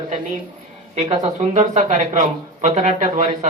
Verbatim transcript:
त्यांनी एक असा सुंदरसा कार्यक्रम पथनाट्याद्वारे